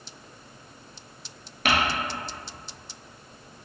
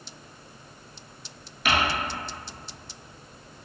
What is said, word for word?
(no speech)